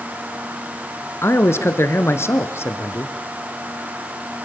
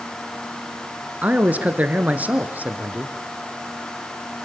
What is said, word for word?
I always cut their hair myself, said Wendy.